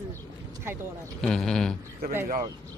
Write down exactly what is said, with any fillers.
太多了。嗯嗯，这边比较